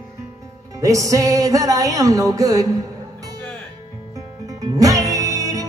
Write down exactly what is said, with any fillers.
They say that I am no good. No good. Night